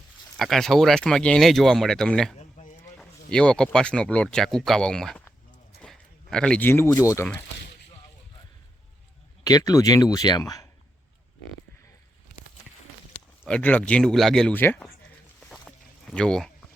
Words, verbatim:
આખા સૌરાષ્ટ્રમાં ક્યાંય નહીં જોવા મળે તમને એવો કપાસનો પ્લોટ છે આ કુકાવાવમાં. આ ખાલી ઝીંડવું જુઓ તમે, કેટલું ઝીંડવું છે આમાં, અઢળક ઝીંડવું લાગેલું છે જુઓ.